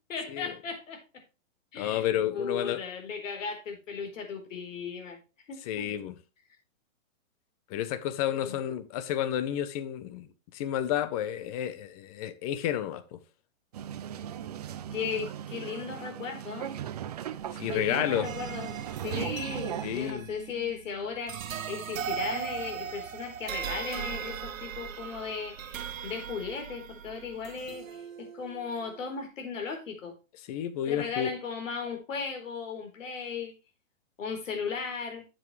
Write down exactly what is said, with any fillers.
Sì. No, pero uno cuando... Puta, le cagaste el peluche a tu prima. Sí, po. Pero esas cosas uno son... Hace cuando niño sin, sin maldad, pues es, es- es ingenuo nomás, pues. Qué, qué lindo recuerdo. Y Qué lindo regalo. recuerdo. Sí, yo Sí. no sé si, si ahora existirán eh, personas que regalen esos tipos como de, de juguetes, porque ahora igual es, es como todo más tecnológico. Sí, pues Te yo no regalan jugué. como más un juego, un play, un celular.